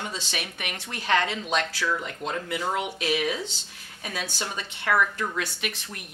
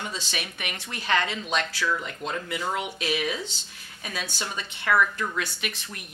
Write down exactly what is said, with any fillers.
some of the same things we had in lecture, like what a mineral is, and then some of the characteristics we